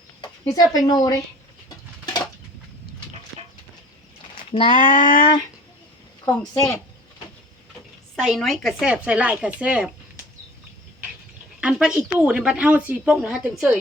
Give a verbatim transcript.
นี่จะเป็นโนเลยนะของแซ่บใส่น้อยกระแซ่บใส่ลายกระแซ่บอันพักอีตู้ในบัดเฮาสีป้งนะฮะถึงเฉย